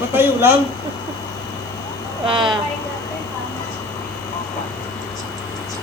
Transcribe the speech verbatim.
Matayo lang. Ah.